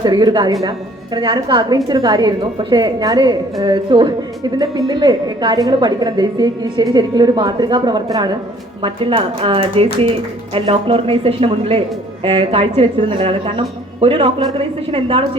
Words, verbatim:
ചെറിയൊരു കാര്യമില്ല. കാരണം ഞാനൊക്കെ ആഗ്രഹിച്ചൊരു കാര്യമായിരുന്നു. പക്ഷേ ഞാൻ ചോ ഇതിൻ്റെ പിന്നിൽ കാര്യങ്ങൾ പഠിക്കണം. ജെ സി കീശ്ശേരി ശരിക്കും ഒരു മാതൃകാ പ്രവർത്തനമാണ്. മറ്റുള്ള ജെ സി ലോക്കൽ ഓർഗനൈസേഷന് മുന്നിൽ കാഴ്ചവെച്ചത് എന്നുള്ളതാണ്. കാരണം ഒരു ലോക്കൽ ഓർഗനൈസേഷൻ എന്താണോ